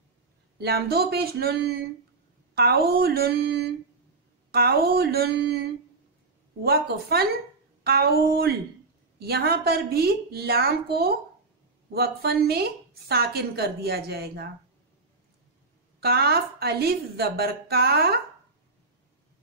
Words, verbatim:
لام دو پیش لن قول قول वक़फ़न क़ौल। यहाँ पर भी लाम को वक़फ़न में साकिन कर दिया जाएगा। काफ अलिफ ज़बर का